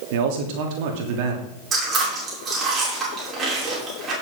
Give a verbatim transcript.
They also talked much of the battle.